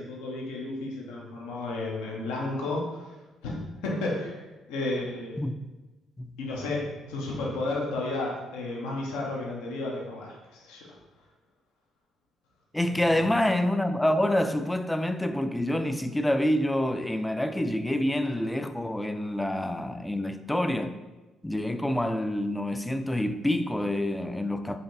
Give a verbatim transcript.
Hace poco vi que Luffy se transformó en, en blanco. Eh, y no sé, es un superpoder todavía eh, más bizarro que el anterior. Es como, bueno, qué sé yo. Es que además en una, ahora supuestamente, porque yo ni siquiera vi, yo, en verdad que llegué bien lejos en la, en la historia. Llegué como al novecientos y pico de- en los capítulos